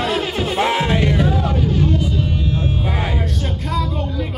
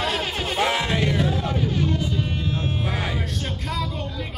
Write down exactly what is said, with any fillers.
Fire. Fire. Chicago nigga.